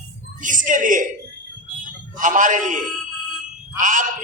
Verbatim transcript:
किसके लिए? हमारे लिए। आप